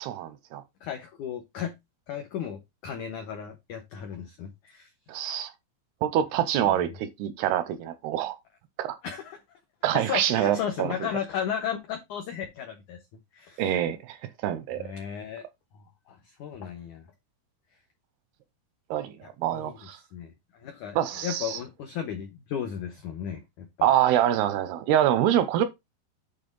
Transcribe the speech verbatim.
そうなんですよ。回復をか回復も兼ねながらやってはるんですね。本当タチの悪い敵キャラ的なこうか回復しながらそうですね。なかなかなかなか通せへんキャラみたいですね。ええー、なんで、えー、あそうなんや。やっぱりまあいいですね。なんかやっぱ お, おしゃべり上手ですもんね。ああいやありがとうございます。いやでもむしろこれ